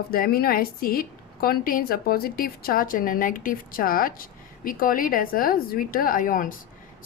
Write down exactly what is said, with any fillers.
of the amino acid contains a positive charge and a negative charge, we call it as a Zwitter ions.